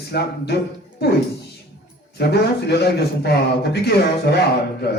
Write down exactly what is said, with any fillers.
Islam de poésie. C'est bon, si les règles ne sont pas compliquées, hein, ça va.